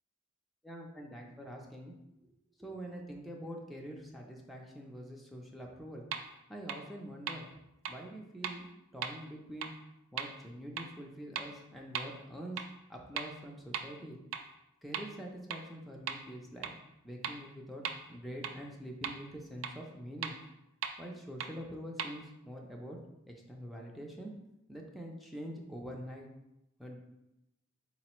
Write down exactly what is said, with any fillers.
Yeah, I'm fine. Thanks for asking. So, when I think about career satisfaction versus social approval, I often wonder why we feel torn between what genuinely fulfills us and what earns applause from society. Career satisfaction for me feels like waking up without dread and sleeping with a sense of meaning, while social approval seems more about external validation that can change overnight. Uh,